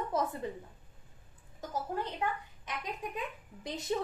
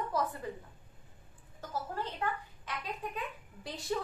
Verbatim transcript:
Possible না। তো কখনোই এটা একের থেকে বেশি